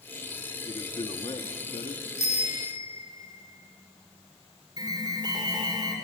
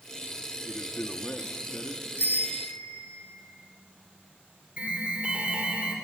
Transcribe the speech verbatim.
It has been arrested.